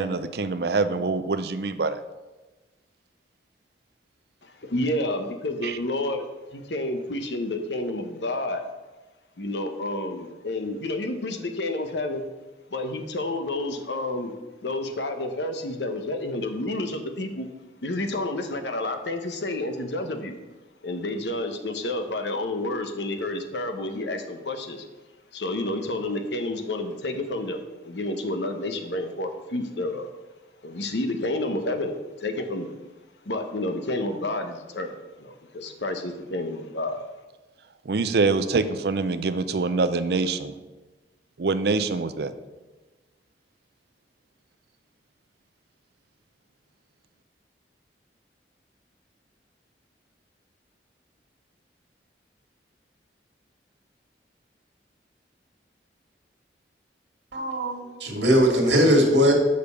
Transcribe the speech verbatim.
of the kingdom of heaven. What, what did you mean by that? Yeah, because the Lord, he came preaching the kingdom of God, you know, um, and, you know, he was preaching the kingdom of heaven, but he told those um, those scribes and Pharisees that rejected him, the rulers of the people, because he told them, listen, I got a lot of things to say and to judge of you. And they judged themselves by their own words when they heard his parable and he asked them questions. So, you know, he told them the kingdom is going to be taken from them and given to another nation, bring forth the fruits thereof. And we see the kingdom of heaven taken from them. But, you know, the kingdom of God is eternal, you know, because Christ is the kingdom of God. When you say it was taken from them and given to another nation, what nation was that? Jamil with them hitters, boy.